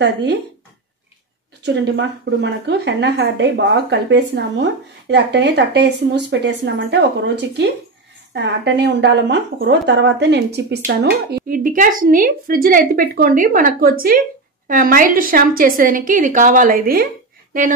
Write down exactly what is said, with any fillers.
వస్తుంది. చూడండి మా ఇప్పుడు మనకు హెన్నా హెయిర్ డై బాగా కలిపేసినాము. ఇది అట్టనే తట్టేసి మూసి పెట్టేసినామంటే ఒక రోజుకి అట్టనే ఉండాలమ్మా. ఒక రోజు తర్వాతే నేను చూపిస్తాను. ఈ డికాషన్ ని ఫ్రిడ్జ్ లో ఎత్తి పెట్టుకోండి. మనకు వచ్చి మైల్డ్ షాంప్ చేసేదానికి ఇది కావాలి. ఇది నేను